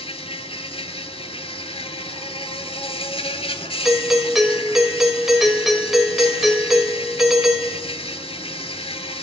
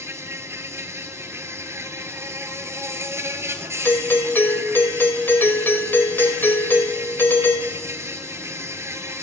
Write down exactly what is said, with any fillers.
(no speech)